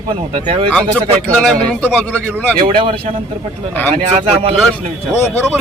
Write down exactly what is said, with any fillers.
पण होता त्यावेळेस आमचं पटलं नाही म्हणून तर बाजूला गेलो ना. एवढ्या वर्षानंतर पटलं नाही आणि आज आम्हाला प्रश्न विचारतात. हो बरोबर.